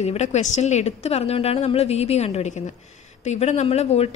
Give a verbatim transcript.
ഇവിടെ ക്വസ്റ്റ്യനിൽ എടുത്ത് പറഞ്ഞുകൊണ്ടാണ് നമ്മൾ വി ബി കണ്ടുപിടിക്കുന്നത്. അപ്പോൾ ഇവിടെ നമ്മൾ വോൾട്ടേജ്